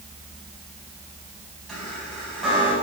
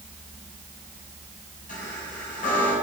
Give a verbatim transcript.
(no speech)